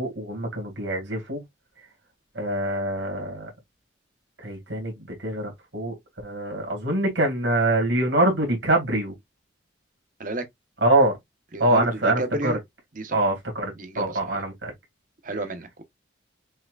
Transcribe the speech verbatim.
وهم كانوا بيعزفوا. آه... تايتانيك بتغرق فوق، آه... اظن كان آه، ليوناردو دي كابريو. انا لك اه. اه انا ليوناردو ف... دي انا كابريو. افتكرت. دي اه صح، افتكرت، دي اه اجابه اه انا صحيحه. متأكد. حلوه منك.